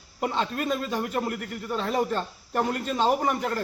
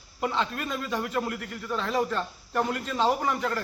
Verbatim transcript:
पण आठवी नववी दहावीच्या मुली देखील तिथं राहिल्या होत्या. त्या मुलींची नावं पण आमच्याकडे